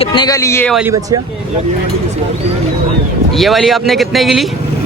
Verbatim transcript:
कितने का ली ये वाली बच्चियाँ? ये वाली आपने कितने की ली?